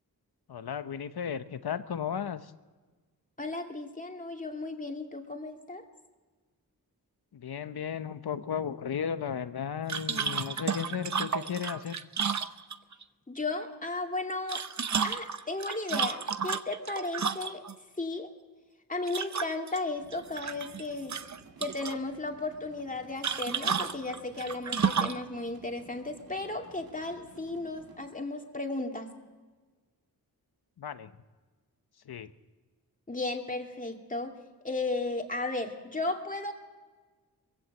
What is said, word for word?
Hola, Winifred, ¿qué tal? ¿Cómo vas? Hola Cristian, no, yo muy bien, ¿y tú cómo estás? Bien, bien, un poco aburrido, la verdad. No sé qué hacer. ¿Tú qué quieres hacer? Yo, ah, bueno, ah, tengo una idea. ¿Qué te parece si a mí me encanta esto cada vez que, que tenemos la oportunidad de hacerlo, porque ya sé que hablamos de temas muy interesantes, pero ¿qué tal si nos hacemos preguntas? Vale, sí. Bien, perfecto. Eh, a ver, yo puedo